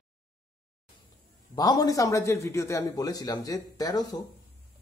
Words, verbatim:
বাহমনি সাম্রাজ্যের ভিডিওতে আমি বলেছিলাম যে তেরোশো